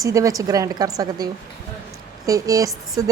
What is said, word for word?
Mixie ਦੇ ਵਿੱਚ grind ਕਰ ਸਕਦੇ ਹੋ। ਤੇ ਇਸ